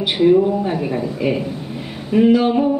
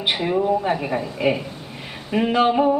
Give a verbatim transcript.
조용하게 가요. 예. 너무